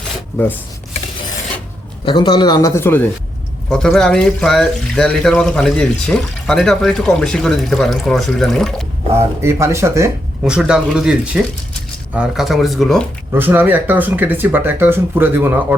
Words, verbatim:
ব্যাস, এখন তাহলে রান্নাতে চলে যাই। প্রথমে আমি প্রায় দেড় লিটার মতো পানি দিয়ে দিচ্ছি। পানিটা আপনারা একটু কম বেশি করে দিতে পারেন, কোনো অসুবিধা নেই। আর এই পানির সাথে মুসুর ডালগুলো দিয়ে দিচ্ছি আর কাঁচামরিচগুলো। রসুন আমি একটা রসুন কেটেছি, বাট একটা রসুন পুরো দিব না,